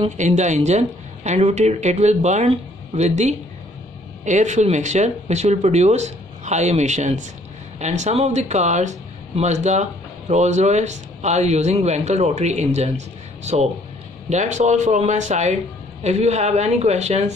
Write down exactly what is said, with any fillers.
in the engine, and it will burn with the air fuel mixture, which will produce high emissions. And some of the cars, Mazda, Rolls-Royce, are using Wankel rotary engines. So that's all from my side. If you have any questions,